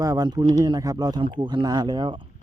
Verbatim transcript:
ว่าวันพรุ่งนี้นะครับเราทำคูคนาแล้ว